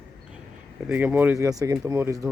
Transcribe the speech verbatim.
এদিকে মরিচ গাছে কিন্তু মরিচ